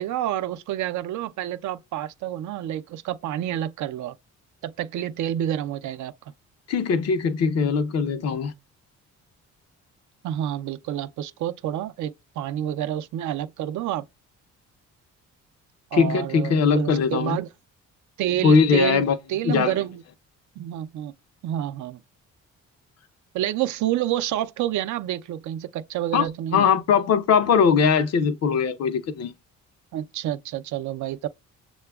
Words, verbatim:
जाएगा और उसको क्या कर लो, पहले तो आप पास्ता को ना लाइक उसका पानी अलग कर लो आप, तब तक के लिए तेल भी गर्म हो जाएगा आपका। ठीक है ठीक है ठीक है, अलग कर देता हूँ मैं। हाँ बिल्कुल, आप उसको थोड़ा एक पानी वगैरह उसमें अलग कर दो आप। ठीक है ठीक है, और फिर अलग कर देता उसके हूँ मैं। बाद हो तेल ही गया है तेल बस। तेल हम जा गर्म। हाँ हाँ हाँ हाँ। तो लाइक वो फूल वो सॉफ्ट हो गया ना, आप देख लो कहीं से कच्चा हाँ वगैरह तो हाँ नहीं है। हाँ, प्रॉपर प्रॉपर हो गया है, अच्छे से फुल हो गया, कोई दिक्कत नहीं। अच्छा अच्छा, चलो भाई तब